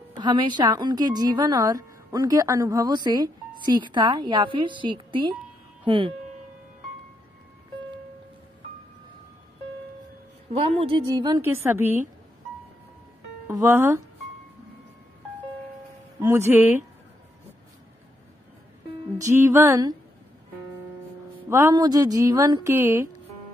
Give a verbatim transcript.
हमेशा उनके जीवन और उनके अनुभवों से सीखता या फिर सीखती हूँ। वह मुझे जीवन के सभी वह मुझे जीवन वह मुझे जीवन के